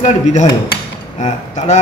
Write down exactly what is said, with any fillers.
বিধায়ক তারা